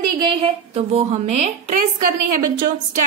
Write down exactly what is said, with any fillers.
दी गई है तो वो हमें ट्रेस करनी है बच्चों।